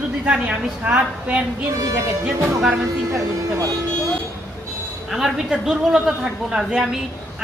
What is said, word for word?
যদি জানি আমি শার্ট প্যান্ট গেঞ্জি জ্যাকেট যে কোনো গার্মেন্টস ইন্টারভিউ দিতে পারবো, আমার ভিতরে দুর্বলতা থাকবো না যে আমি